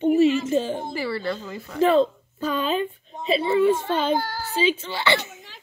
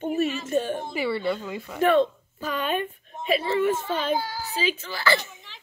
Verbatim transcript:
believe them. They were definitely five. No, five. Henry was five. Six.